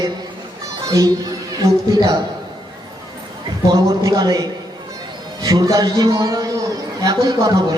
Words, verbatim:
এই উক্তিটা পরবর্তীকালে সুরদাসজি মহারাজও একই কথা বলে।